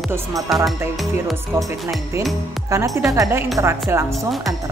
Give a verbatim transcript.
memutus mata rantai virus covid sembilan belas karena tidak ada interaksi langsung antara